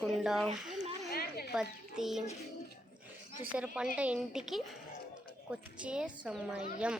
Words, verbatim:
కుండ పత్తి చూసారు పంట ఇంటికి వచ్చే సమయం